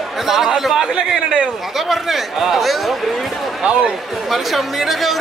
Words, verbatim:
മനുഷ്യമ്മയുടെ